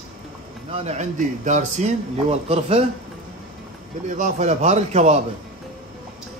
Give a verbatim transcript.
هنا أنا عندي دارسين اللي هو القرفة، بالإضافة لأبهار الكبابة.